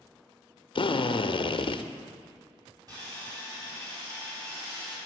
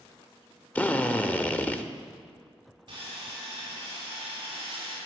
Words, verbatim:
(no speech)